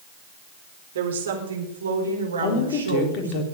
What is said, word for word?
There was something floating around her shoulders.